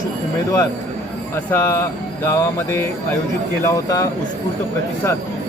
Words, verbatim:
उमेदवार असा गावामध्ये आयोजित केला होता. उत्स्फूर्त प्रतिसाद